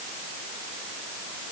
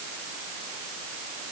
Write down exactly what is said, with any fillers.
(no speech)